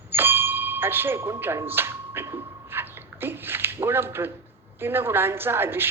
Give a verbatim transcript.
आठशे एकोणचाळीस ती गुणभृत तीन गुणांचा अधिष्ठान